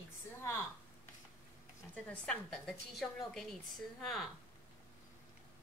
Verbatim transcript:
你吃哈，把这个上等的鸡胸肉给你吃哈。